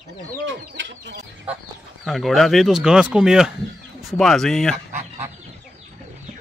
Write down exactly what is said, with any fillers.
Agora é a vez dos gansos comer o fubazinho.